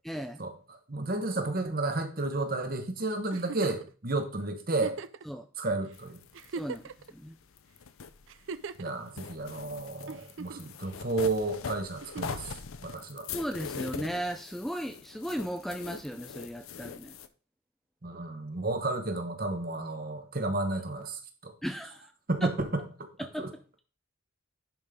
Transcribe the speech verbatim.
ええ。そう。もう全然したポケットの中に入ってる状態で、必要な時だけビヨッと出てきて、使えるという。そうなんですよね。いや、ぜひ、あのー、もし、高会社作ります、私は。そうですよね。すごい、すごい儲かりますよね、それやったらね。うん、儲かるけども、多分もう、あの、手が回らないと思います、きっと。